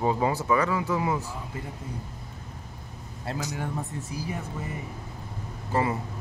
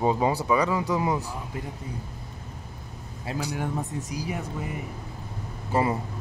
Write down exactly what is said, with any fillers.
Pues vamos a pagarlo de todos modos. No, espérate. Hay maneras más sencillas, güey. ¿Cómo?